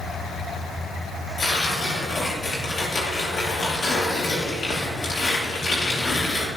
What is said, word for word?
(no speech)